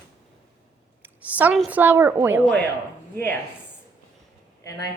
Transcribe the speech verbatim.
Sunflower oil. Oil, yes. And I